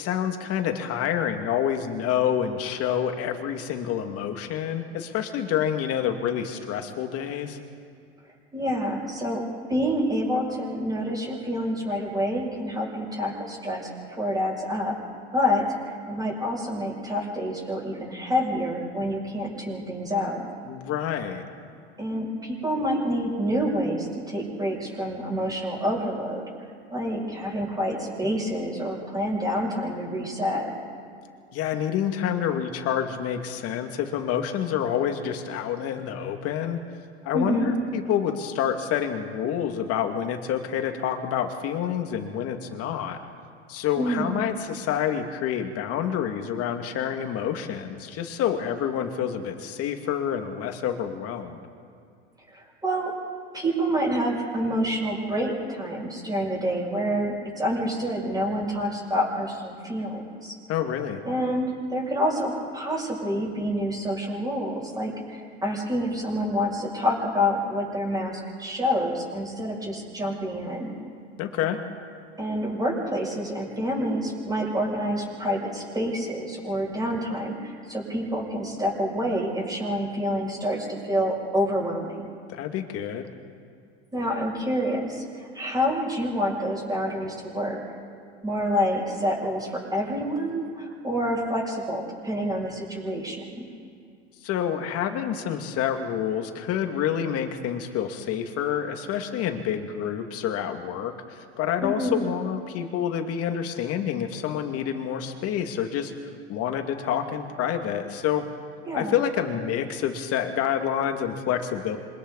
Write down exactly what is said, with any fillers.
Sounds kind of tiring. to Always know and show every single emotion, especially during, you know, the really stressful days. Yeah, so being able to notice your feelings right away can help you tackle stress before it adds up, but it might also make tough days feel even heavier when you can't tune things out. Right. And people might need new ways to take breaks from emotional overload, like having quiet spaces or planned downtime to reset. Yeah, needing time to recharge makes sense if emotions are always just out in the open. I wonder if Hmm. people would start setting rules about when it's okay to talk about feelings and when it's not. So, how might Hmm. society create boundaries around sharing emotions just so everyone feels a bit safer and less overwhelmed? Well, people might have emotional break times during the day where it's understood no one talks about personal feelings. Oh, really? And there could also possibly be new social rules, like asking if someone wants to talk about what their mask shows instead of just jumping in. Okay. And workplaces and families might organize private spaces or downtime so people can step away if showing feelings starts to feel overwhelming. That'd be good. Now, I'm curious, how would you want those boundaries to work? More like set rules for everyone or flexible depending on the situation? So, having some set rules could really make things feel safer, especially in big groups or at work. But I'd also Hmm. want people to be understanding if someone needed more space or just wanted to talk in private. So, I feel Yeah. like a mix of set guidelines and flexibility